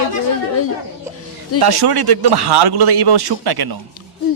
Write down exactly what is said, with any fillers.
তার শরীরে তো একদম হাড়গুলো এইভাবে শুকনা কেন?